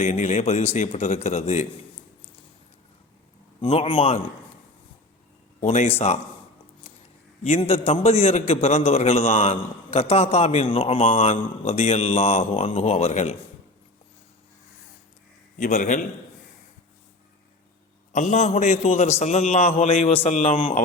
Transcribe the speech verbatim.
எண்ணிலே பதிவு செய்யப்பட்டிருக்கிறது. நுஅமான், உனைசா இந்த தம்பதியருக்கு பிறந்தவர்கள்தான் கதாதா பின் நுஅமான் ரலியல்லாஹு அன்ஹு அவர்கள். இவர்கள் அல்லாஹுடைய தூதர் ஸல்லல்லாஹு அலைஹி வஸல்லம்